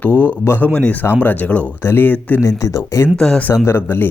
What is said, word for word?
ಮತ್ತು ಬಹಮನಿ ಸಾಮ್ರಾಜ್ಯಗಳು ತಲೆ ಎತ್ತಿ ನಿಂತಿದ್ದವು. ಇಂತಹ ಸಂದರ್ಭದಲ್ಲಿ